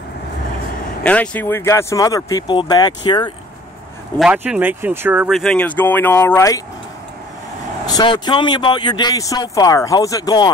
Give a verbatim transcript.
And I see we've got some other people back here watching, making sure everything is going all right. So tell me about your day so far. How's it going?